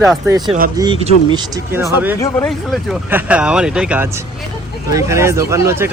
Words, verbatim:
রাস্তায় এসে ভাবছি কিছু মিষ্টি কেনা হবে, আমার এটাই কাজ। তো এখানে দোকান রয়েছে